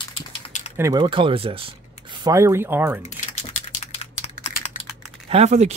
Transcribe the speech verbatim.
Anyway, what color is this? Fiery orange. Half of the